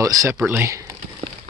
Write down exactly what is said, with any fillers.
it separately.